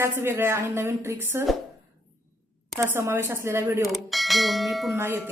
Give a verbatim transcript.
त्याच वेगळ्या आणि नवीन ट्रिक्सचा समावेश असलेला व्हिडिओ घेऊन मी पुन्हा येते.